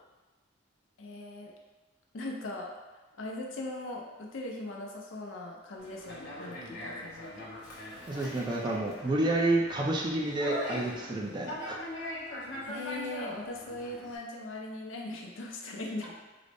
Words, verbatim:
えー、なんか相槌も打てる暇なさそうな感じですよね。そうですね。だからもう無理やり株式切りで相槌するみたいな。えー、私そういう友達周りにいないのにどうしたらいいんだろう。